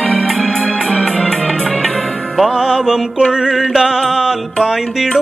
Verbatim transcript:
பாவம் கொண்டால் பாய்ந்திடும்